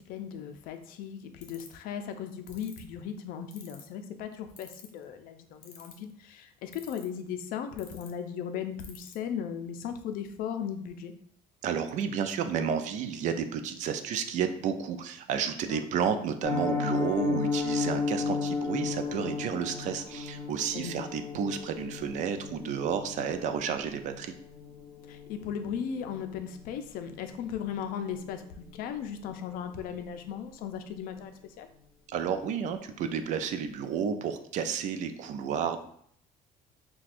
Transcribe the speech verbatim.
pleine de fatigue et puis de stress à cause du bruit et puis du rythme en ville. C'est vrai que c'est pas toujours facile euh, la vie dans, dans le ville. Est-ce que tu aurais des idées simples pour rendre la vie urbaine plus saine, euh, mais sans trop d'efforts ni de budget? Alors oui, bien sûr, même en ville, il y a des petites astuces qui aident beaucoup. Ajouter des plantes, notamment au bureau, ou utiliser un casque anti-bruit, ça peut réduire le stress. Aussi, faire des pauses près d'une fenêtre ou dehors, ça aide à recharger les batteries. Et pour le bruit en open space, est-ce qu'on peut vraiment rendre l'espace plus calme juste en changeant un peu l'aménagement sans acheter du matériel spécial? Alors oui, hein, tu peux déplacer les bureaux pour casser les couloirs